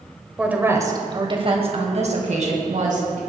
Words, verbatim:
For the rest, our defence on this occasion was